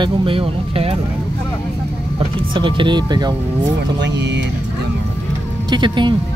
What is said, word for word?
Pega o meu, eu não quero. Pra que, que você vai querer pegar o outro? No banheiro, entendeu, amor? O que que tem?